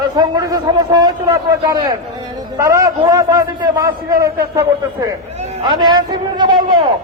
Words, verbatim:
সংগঠিত সমস্যা হয়েছিল আপনারা জানেন, তারা ভুয়া বাড়িতে মাছ শিকারের চেষ্টা করতেছে। আমি এনসিপিকে বলবো